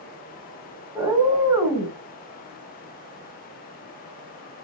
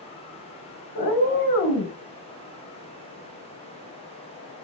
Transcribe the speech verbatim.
(no speech)